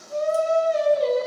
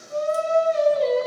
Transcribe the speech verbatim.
(no speech)